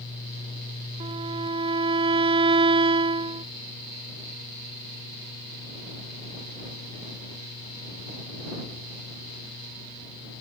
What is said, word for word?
(no speech)